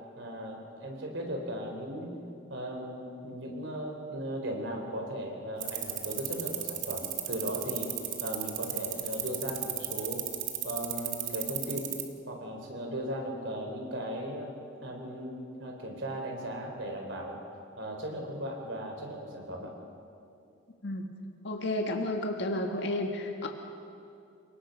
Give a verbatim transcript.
à, em sẽ biết được uh, những uh, những uh, điểm nào có thể uh, ảnh hưởng tới cái chất lượng của sản phẩm. Từ đó thì uh, mình có thể uh, đưa ra một số uh, cái thông tin, hoặc là đưa ra được uh, những cái uh, kiểm tra đánh giá để đảm bảo uh, chất lượng của bạn và chất lượng của sản phẩm ạ. Ừ. Ok, cảm ơn câu trả lời của em.